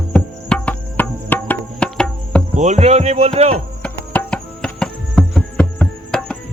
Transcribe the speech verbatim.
बोल रहे हो नहीं बोल रहे हो?